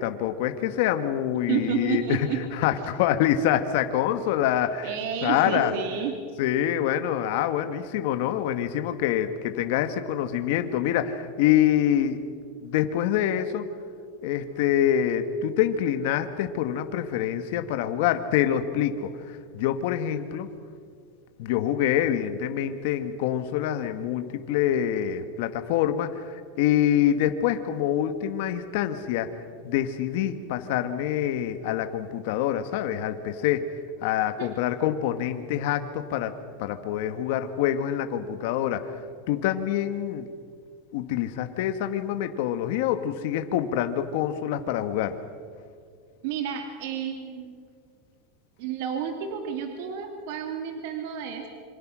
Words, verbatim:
tampoco es que sea muy actualizada esa consola, Ey, Sara. sí. Sí, bueno, ah, buenísimo, ¿no? Buenísimo que, que tengas ese conocimiento. Mira, y después de eso, este, tú te inclinaste por una preferencia para jugar. Te lo explico. Yo, por ejemplo, yo jugué evidentemente en consolas de múltiples plataformas y después como última instancia decidí pasarme a la computadora, ¿sabes? Al P C, a comprar componentes aptos para, para poder jugar juegos en la computadora. ¿Tú también utilizaste esa misma metodología o tú sigues comprando consolas para jugar? Mira, eh, lo último que yo tuve fue un Nintendo D S